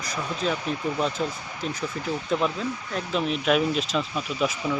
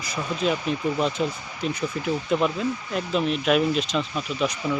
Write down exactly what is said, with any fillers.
সহজে আপনি পূর্বাচল তিনশো ফিটে উঠতে পারবেন। একদমই ড্রাইভিং ডিস্টেন্স মাত্র দশ পনেরো